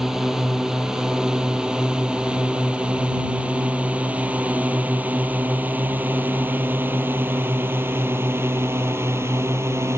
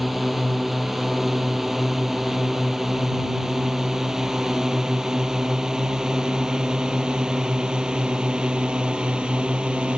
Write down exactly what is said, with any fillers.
(no speech)